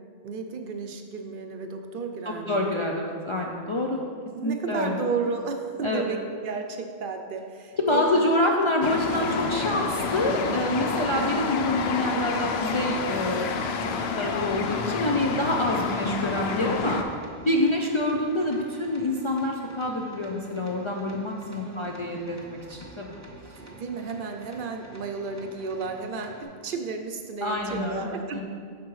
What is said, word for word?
Neydi? Güneş girmeyene ve doktor girer Doktor miydi? girer, evet, aynen doğru. Ne Kesinlikle kadar öyle. doğru Evet. demek ki gerçekten de. Ki bazı Eee coğrafyalar bu açıdan çok şanslı. Eee, mesela benim bulunduğum yer zaten kuzey, eee, tarafı olduğu için, hani, daha az güneş gören bir yer ama bir güneş gördüğünde de bütün insanlar sokağa dökülüyor mesela oradan böyle maksimum faydayı elde etmek için. Tabii. Değil mi? Hemen hemen mayolarını giyiyorlar, hemen çimlerin üstüne Aynen yatıyorlar. öyle.